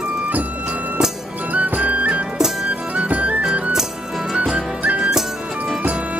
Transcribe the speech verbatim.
(no speech)